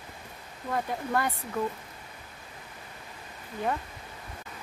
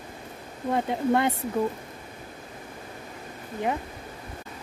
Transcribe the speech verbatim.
Water must go. Yeah.